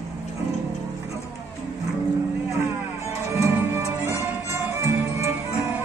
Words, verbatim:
(no speech)